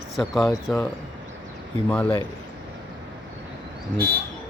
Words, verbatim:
सकाळचा हिमालय आणि